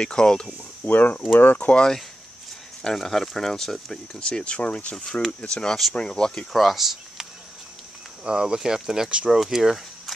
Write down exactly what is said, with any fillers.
called Weroquois. I don't know how to pronounce it, but you can see it's forming some fruit. It's an offspring of Lucky Cross. Uh, looking up the next row here,